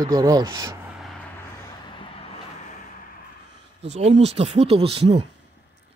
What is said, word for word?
garage. There's almost a foot of snow.